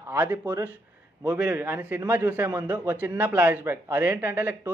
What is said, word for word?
ఆది పురుష్ movie review and cinema చూసే ముందు ఒక చిన్న ఫ్లాష్ బ్యాక్. అదేంటంటే లైక్ టూ